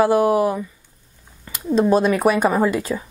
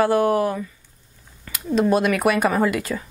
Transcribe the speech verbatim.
Voz de mi cuenca, mejor dicho.